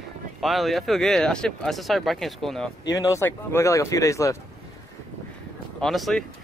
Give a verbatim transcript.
Finally, I feel good. I should I should start biking in school now, even though it's like we got like a few days left. Honestly,